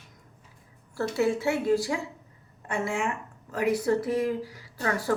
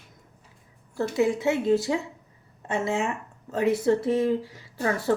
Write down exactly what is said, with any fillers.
તો તેલ થઈ ગયું છે અને અઢીસોથી ત્રણસો